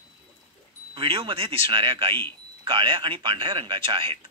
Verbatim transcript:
व्हिडिओमध्ये दिसणाऱ्या गायी काळ्या आणि पांढऱ्या रंगाच्या आहेत.